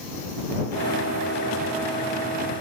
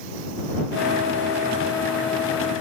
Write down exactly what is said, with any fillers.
(no speech)